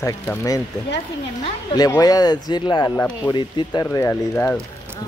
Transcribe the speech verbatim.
Exactamente. Ya sin embargo. Le voy a decir la, la puritita realidad.